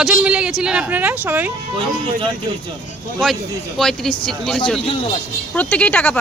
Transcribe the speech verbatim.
কজন মিলে গেছিলেন আপনারা সবাই? পঁয়ত্রিশ জন। প্রত্যেকেই টাকা